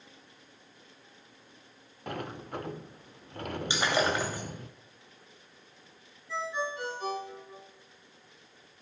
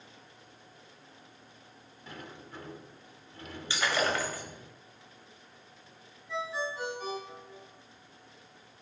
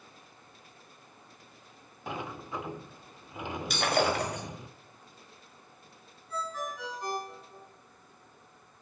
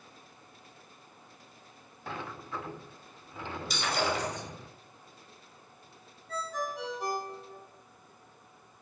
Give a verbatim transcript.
(no speech)